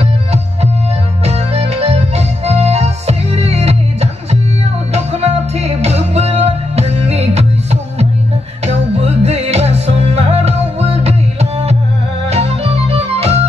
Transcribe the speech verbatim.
(no speech)